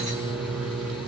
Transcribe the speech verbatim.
(no speech)